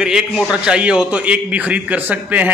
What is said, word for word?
अगर एक मोटर चाहिए हो तो एक भी खरीद कर सकते हैं।